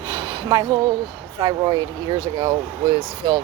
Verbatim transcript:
My whole thyroid years ago was filled